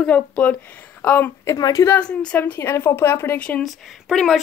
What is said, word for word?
upload. Um, if my two thousand seventeen N F L playoff predictions, pretty much